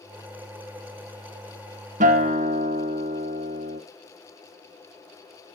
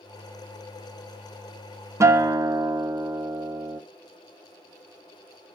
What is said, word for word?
(no speech)